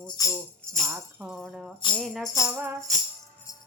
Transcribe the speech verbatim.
માખણ એન ખાવા